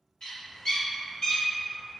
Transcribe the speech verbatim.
(no speech)